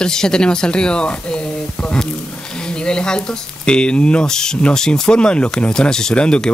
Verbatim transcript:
Pero si ya tenemos el río eh, con niveles altos. Eh, nos, nos informan los que nos están asesorando que